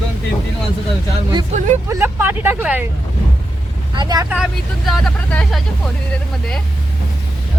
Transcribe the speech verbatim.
दोन तीन तीन माणसं झाली, चार माणसं. विपुल विपुलला पाठी टाकलाय आणि आता आम्ही इथून जाऊ आता प्रताप शाळेच्या फोर व्हीलर मध्ये.